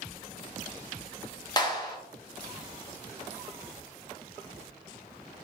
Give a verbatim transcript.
(no speech)